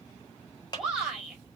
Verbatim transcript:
Why?